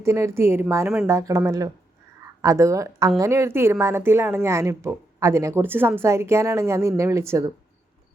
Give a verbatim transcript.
ഇതിനൊരു തീരുമാനം ഉണ്ടാക്കണമല്ലോ. അത് അങ്ങനെ ഒരു തീരുമാനത്തിലാണ് ഞാനിപ്പോൾ. അതിനെക്കുറിച്ച് സംസാരിക്കാനാണ് ഞാൻ നിന്നെ വിളിച്ചത്.